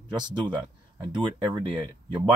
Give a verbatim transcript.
Just do that and do it every day. Your body